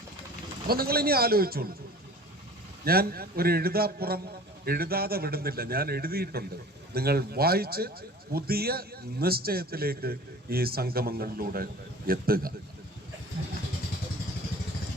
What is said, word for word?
അപ്പൊ നിങ്ങൾ ഇനി ആലോചിച്ചോളൂ. ഞാൻ ഒരു എഴുതാപ്പുറം എഴുതാതെ വിടുന്നില്ല, ഞാൻ എഴുതിയിട്ടുണ്ട്. നിങ്ങൾ വായിച്ച് പുതിയ നിശ്ചയത്തിലേക്ക് ഈ സംഗമങ്ങളിലൂടെ എത്തുക.